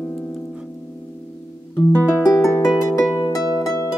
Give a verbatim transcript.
(no speech)